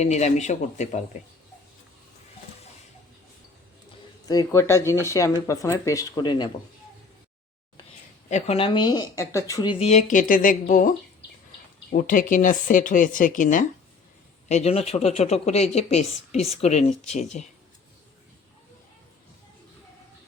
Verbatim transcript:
নিরামিষও করতে পারবে। তো এই কয়টা জিনিসে আমি প্রথমে পেস্ট করে নেব। এখন আমি একটা ছুরি দিয়ে কেটে দেখব উঠে কিনা, সেট হয়েছে কিনা। এই জন্য ছোটো ছোটো করে এই যে পিস পিস করে নিচ্ছি। এই যে